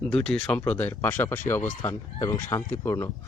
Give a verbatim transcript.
দুটি সম্প্রদায়ের পাশাপাশি অবস্থান এবং শান্তিপূর্ণ